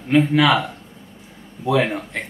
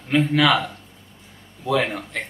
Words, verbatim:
No es nada. Bueno,